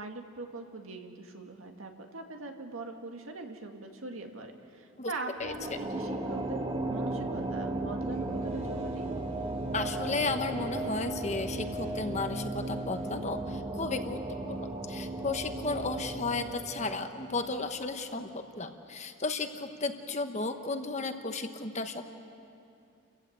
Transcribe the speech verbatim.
Pilot প্রকল্প দিয়ে কিন্তু শুরু হয়। তারপর ধাপে, ধাপে বড় পরিসরে বিষয়গুলো ছড়িয়ে পড়ে। তো বুঝতে আপনার পেরেছি। মতে যে শিক্ষকদের মানসিকতা বদলানো কতটা জরুরি? আসলে আমার মনে হয় যে শিক্ষকদের মানসিকতা বদলানো খুবই গুরুত্বপূর্ণ। প্রশিক্ষণ ও সহায়তা ছাড়া বদল আসলে সম্ভব না। তো শিক্ষকদের জন্য কোন ধরনের প্রশিক্ষণটা সব